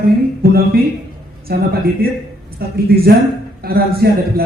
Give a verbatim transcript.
Pulau P sama Pak Didit, Ustadz Iltizam, Kak Ramsya ada di belakang.